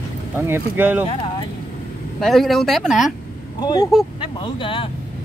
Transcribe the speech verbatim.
Tội nghiệp cái ghê luôn. Đây y đeo con tép nè. Ôi, tép bự kìa.